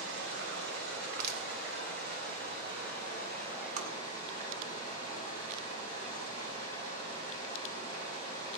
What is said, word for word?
(no speech)